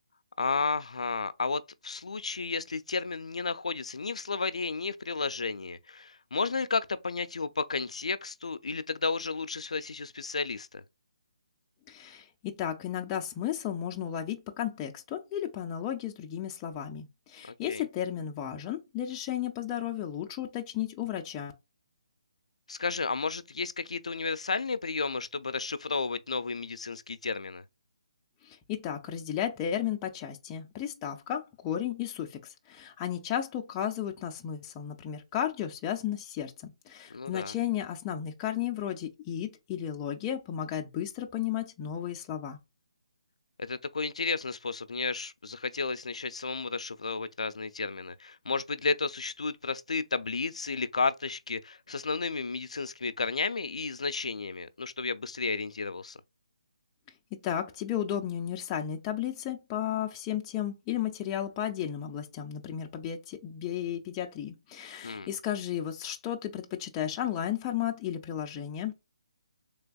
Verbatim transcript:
Ага. А вот в случае, если термин не находится ни в словаре, ни в приложении, можно ли как-то понять его по контексту, или тогда уже лучше спросить у специалиста? Итак, иногда смысл можно уловить по контексту или по аналогии с другими словами. Если Окей. термин важен для решения по здоровью, лучше уточнить у врача. Скажи, а может есть какие-то универсальные приемы, чтобы расшифровывать новые медицинские термины? Итак, разделяй термин по части. Приставка, корень и суффикс. Они часто указывают на смысл. Например, кардио связано с сердцем. Ну да. Значение основных корней вроде ид или логия помогает быстро понимать новые слова. Это такой интересный способ. Мне аж захотелось начать самому расшифровывать разные термины. Может быть, для этого существуют простые таблицы или карточки с основными медицинскими корнями и значениями, ну, чтобы я быстрее ориентировался. Итак, тебе удобнее универсальные таблицы по всем тем или материалы по отдельным областям, например, по биоте- би- педиатрии. Хм. И скажи, вот что ты предпочитаешь, онлайн-формат или приложение?